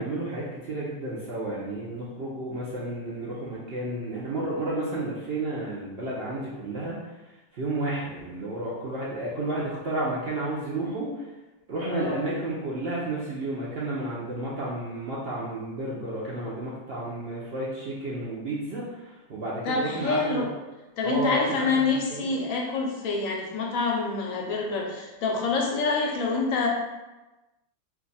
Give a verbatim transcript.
بنعملوا حاجات كتيرة جدا سوا، يعني نخرجوا مثلا، نروحوا مكان. احنا مرة مرة مثلا لفينا البلد عندي كلها في يوم واحد، يعني اللي هو كل واحد كل واحد اخترع مكان عاوز يروحه. رحنا اه. الأماكن كلها في نفس اليوم. أكلنا من عند مطعم مطعم برجر، أكلنا من عند مطعم فرايد تشيكن وبيتزا، وبعد كده طب رحنا قعدنا. حلو. طب انت اه عارف انا قعدنا نفسي ناكل. اكل في يعني في مطعم برجر. طب خلاص، ايه رأيك لو انت